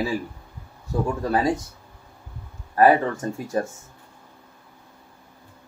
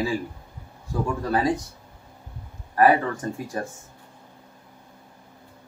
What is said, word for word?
So go to the manage, add roles and features.